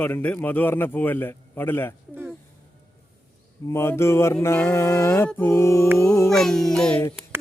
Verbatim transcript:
മധുവർണ്ണ പൂവല്ലേ പാടില്ലേ? മധുവർണ്ണ പൂവല്ലേ